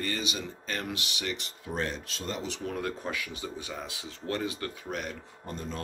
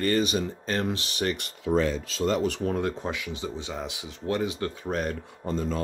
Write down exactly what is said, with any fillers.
is an M six thread. So that was one of the questions that was asked, is what is the thread on the